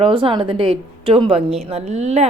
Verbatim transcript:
ബ്ലൗസാണ് ഇതിൻ്റെ ഏറ്റവും ഭംഗി. നല്ല